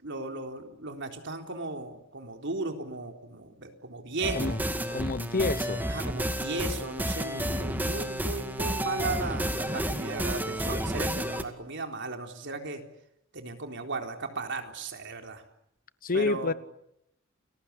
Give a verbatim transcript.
lo- lo- los nachos estaban como, como duros, como, como, como viejos, Como, como tieso. ajá, como tiesos, no sé, muy mala la, la, la- la atención, se- la comida mala, no sé si era que tenían comida guardada, acaparada, no sé, de verdad. Sí, pues Pero,